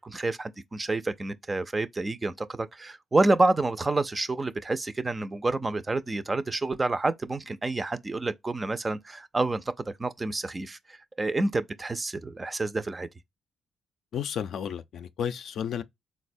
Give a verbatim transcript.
تكون خايف حد يكون شايفك إن أنت فيبدأ ييجي ينتقدك، والّا بعد ما بتخلّص الشغل بتحس كده إن بمجرد ما بيتعرض يتعرض الشغل ده على حد ممكن أي حد يقول لك جملة مثلًا أو ينتقدك نقد مش سخيف، آآ إمتى بتحس الإحساس ده في العادي؟ بُص أنا هاقول لك، يعني كويس السؤال ده